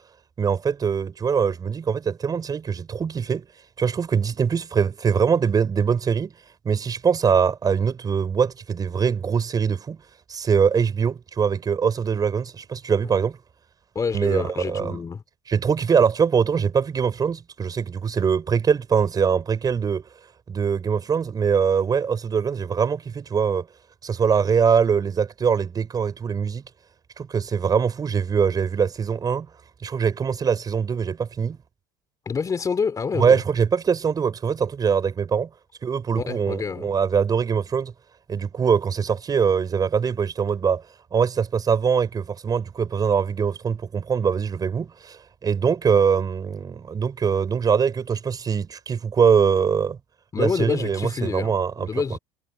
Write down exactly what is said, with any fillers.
Mais en fait, heu, tu vois, heu, je me dis qu'en fait, il y a tellement de séries que j'ai trop kiffé. Tu vois, je trouve que Disney+ ferait fait vraiment des be des bonnes séries. Mais si je pense à à une autre, heu, boîte qui fait des vraies grosses séries de fou, c'est, heu, H B O, tu vois, avec, heu, House of the Dragons. Je sais pas si tu l'as vu, par exemple? Ouais, je Mais, heu, j'ai tout vu, moi. j'ai trop kiffé. Alors, tu vois, pour autant, j'ai pas vu Game of Thrones, parce que je sais que du coup, c'est le préquel, enfin, c'est un préquel de, de Game of Thrones. Mais euh, ouais, House of the Dragons, j'ai vraiment kiffé, tu vois, euh, que ce soit la réal, euh, les acteurs, les décors et tout, les musiques. Je trouve que c'est vraiment fou. J'ai vu, euh, j'avais vu la saison un, et je crois que j'avais commencé la saison deux, mais j'ai pas fini. T'as pas fini la saison deux? Ah ouais, Ouais, je ok. crois que j'avais pas fini la saison deux, ouais, parce qu'en fait, c'est un truc que j'avais regardé avec mes parents, parce que eux, pour le coup, Ouais, ok, on, ouais. on avait adoré Game of Thrones, et du coup, euh, quand c'est sorti, euh, ils avaient regardé, et bah, j'étais en mode, bah, en vrai, si ça se passe avant, et que forcément, du coup, il n'y a pas besoin d'avoir vu Game of Thrones pour comprendre, bah, vas-y, je le fais avec vous. Et donc, euh, donc, euh, donc j'ai regardé avec eux. Toi, je sais pas si tu kiffes ou quoi euh, Bah la moi, de série, base, je mais moi, kiffe c'est l'univers. vraiment un, un De pur, base, quoi.